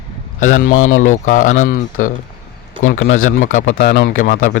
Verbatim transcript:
अजन्मान लोका अनंत, उनका न जन्म का पता है न उनके माता पिता